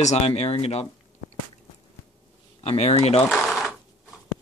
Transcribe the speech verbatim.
I'm airing it up. I'm airing it up.